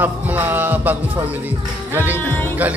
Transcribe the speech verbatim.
Mga bagong family, galing, galing